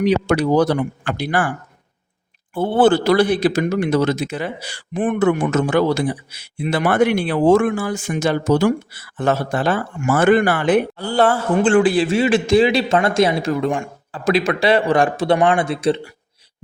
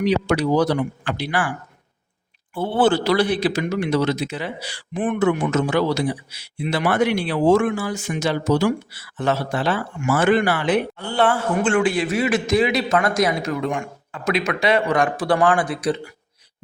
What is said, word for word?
எப்படி ஓதணும் அப்படின்னா, ஒவ்வொரு தொழுகைக்கு பின்பும் இந்த ஒரு திக்கரை மூன்று மூன்று முறை ஓதுங்க. இந்த மாதிரி நீங்கள் ஒரு நாள் செஞ்சால் போதும், அல்லாஹ் தஆலா மறுநாளே அல்லாஹ் உங்களுடைய வீடு தேடி பணத்தை அனுப்பி விடுவான். அப்படிப்பட்ட ஒரு அற்புதமான திக்கர்.